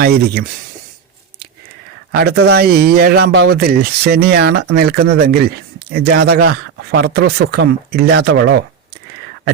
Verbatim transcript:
ആയിരിക്കും. അടുത്തതായി ഏഴാം ഭാവത്തിൽ ശനിയാണ് നിൽക്കുന്നതെങ്കിൽ ജാതക ഭർത്തൃസുഖം ഇല്ലാത്തവളോ